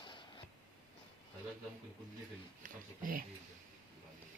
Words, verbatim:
هذا ممكن يكون ليفل خمسة وثلاثين.